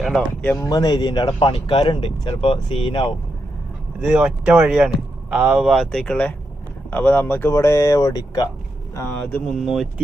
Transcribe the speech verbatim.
കണ്ടോ എം എഴുതിയിട്ടുണ്ട്. അവിടെ പണിക്കാരുണ്ട്, ചിലപ്പോൾ സീനാവും. ഇത് ഒറ്റ വഴിയാണ് ആ ഭാഗത്തേക്കുള്ള. അപ്പോൾ നമുക്കിവിടെ ഓടിക്കാം. അത് മുന്നൂറ്റി